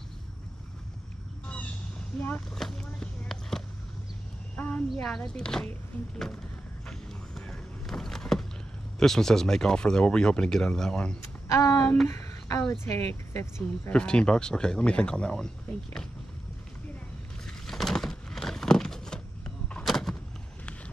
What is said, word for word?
Yeah. Do you want a chair? Um, yeah, that'd be great. Thank you. This one says make offer though. What were you hoping to get out of that one? Um, I would take fifteen for fifteen that. bucks? Okay, let me yeah. think on that one. Thank you.